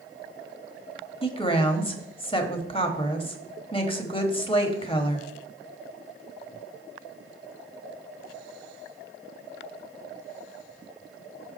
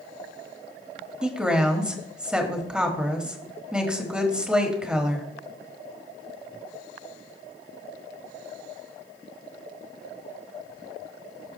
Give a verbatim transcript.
Pea grounds, set with copperas, makes a good slate color.